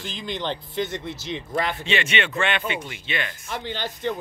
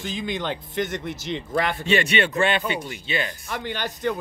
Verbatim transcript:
So you mean like physically, geographically? Yeah, geographically, yes. I mean, I still